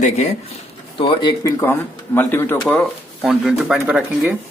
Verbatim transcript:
देखें तो एक पिन को हम मल्टीमीटर को ऑन ट्वेंटी पॉइंट पर रखेंगे